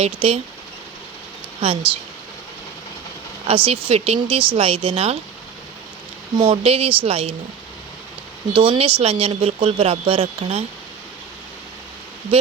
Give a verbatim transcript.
Side ਤੇ ਹਾਂਜੀ ਅਸੀਂ ਫਿਟਿੰਗ ਦੀ ਸਿਲਾਈ ਦੇ ਨਾਲ ਮੋਢੇ ਦੀ ਸਿਲਾਈ ਨੂੰ ਦੋਨੇ ਸਿਲਾਈਆਂ ਨੂੰ ਬਿਲਕੁਲ ਬਰਾबर रखना है।